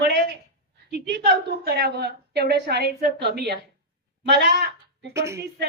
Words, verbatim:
किती कौतुक करावं तेवढं शाळेचं कमी आहे. मला उपस्थित